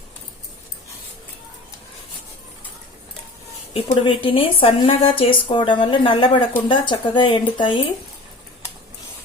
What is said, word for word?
ఇప్పుడు వీటిని సన్నగా చేసుకోవడం వల్ల నల్లబడకుండా చక్కగా ఎండుతాయి.